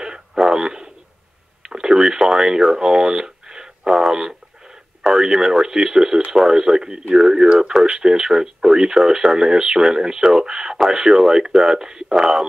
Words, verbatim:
um, to refine your own um, argument or thesis as far as like your your approach to the instrument or ethos on the instrument. And so I feel like that um,